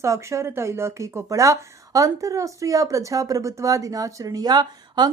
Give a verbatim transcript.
ಸಾಕ್ಷರತಾ ಇಲಾಖೆ ಕೊಪ್ಪಳ ಅಂತಾರಾಷ್ಟ್ರೀಯ ಪ್ರಜಾಪ್ರಭುತ್ವ ದಿನಾಚರಣೆಯ